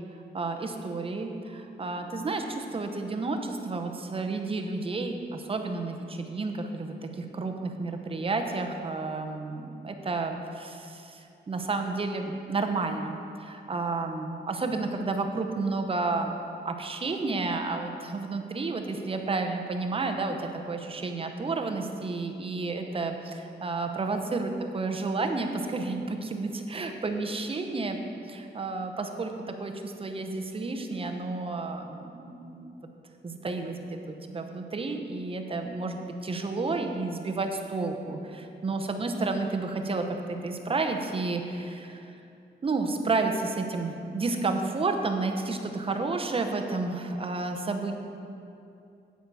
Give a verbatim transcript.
а, истории. А, ты знаешь, чувствовать одиночество вот среди людей, особенно на вечеринках или вот таких крупных мероприятиях, а, это на самом деле нормально. А, особенно когда вокруг много общения, а вот внутри, вот если я правильно понимаю, да, у тебя такое ощущение оторванности, и это а, провоцирует такое желание поскорее покинуть помещение, а, поскольку такое чувство «я здесь лишний», оно а, вот затаилось где-то у тебя внутри, и это может быть тяжело и сбивать с толку. Но, с одной стороны, ты бы хотела как-то это исправить и ну, справиться с этим дискомфортом, найти что-то хорошее в этом э, событии.